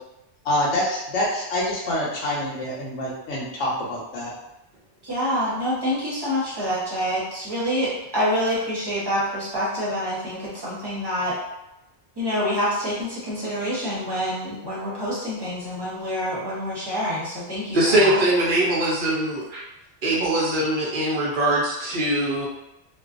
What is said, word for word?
Uh, that's that's. I just want to chime in there and like and talk about that. Yeah, no, thank you so much for that, Jay. It's really, I really appreciate that perspective, and I think it's something that, you know, we have to take into consideration when when we're posting things and when we're when we're sharing. So thank you The for same that. thing with ableism, ableism in regards to